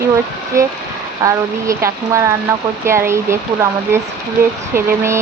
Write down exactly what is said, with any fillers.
হচ্ছে আর ওদিকে কাকিমা রান্না করছে। আর এই দেখুন আমাদের স্কুলের ছেলে মেয়ে